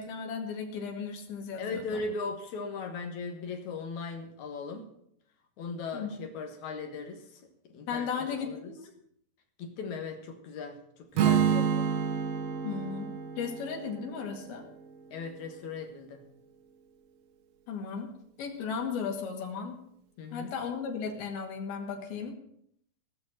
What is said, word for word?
beklemeden direkt girebilirsiniz yazıyordu. Evet, öyle bir opsiyon var. Bence bileti online alalım. Onu da Hı. şey yaparız, hallederiz. Sen daha önce gittin mi? Gittim, evet, çok güzel. Çok güzel. Hmm. Restore edildi mi orası? Evet, restore edildi. Tamam. İlk durağımız orası o zaman. Hı hı. Hatta onun da biletlerini alayım, ben bakayım.